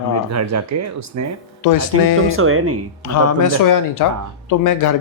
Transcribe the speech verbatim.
घर जाके उसने तो इसने तुम सोए नहीं? हाँ मैं सोया नहीं था, तो मैं घर